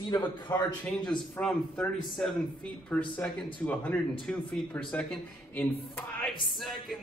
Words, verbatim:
speed of a car changes from thirty-seven feet per second to one hundred two feet per second in five seconds.